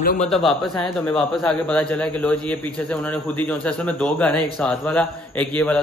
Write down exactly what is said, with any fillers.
हम लोग मतलब वापस आए तो हमें वापस आके पता चला कि लो जी ये पीछे से उन्होंने खुद ही जो असल में दो गाने, एक साथ वाला एक ये वाला